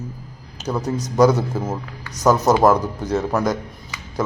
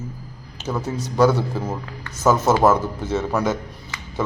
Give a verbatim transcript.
ಕೆಲವು ಥಿಂಗ್ಸ್ ಬರೆದಿರ್ತೇನೆ ನೋಡಿ, ಸಲ್ಫರ್ ಬಾರ್ದು ಪೂಜೆರು ಪಂಡೆ